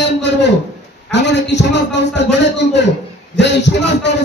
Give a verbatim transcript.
করব, এমন একটি সমাজ ব্যবস্থা গড়ে তুলব যে সমাজ